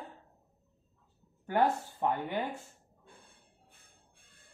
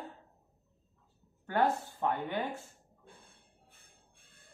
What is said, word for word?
plus five x